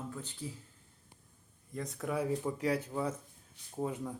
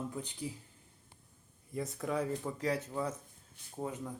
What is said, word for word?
Лампочки яскраві по п'ять ватт кожна.